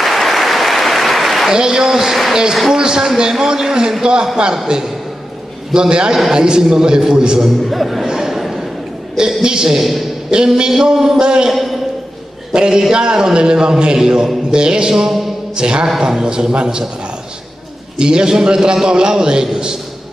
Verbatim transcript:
Ellos expulsan demonios en todas partes. Donde hay, ahí sí no los expulsan. Eh, dice, en mi nombre predicaron el Evangelio. De eso se jactan los hermanos separados. Y es un retrato hablado de ellos.